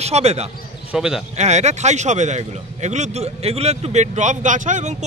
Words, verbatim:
সবেদা সবেদা হ্যাঁ, এটা থাই সবেদা। এগুলো এগুলো এগুলো একটু বেড ড্রপ গাছ হয় এবং